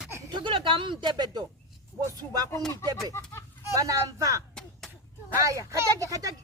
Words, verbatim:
Tugule kam debedo. Bosuba ko ngitebe. Banamva. Aya, kataki kataki.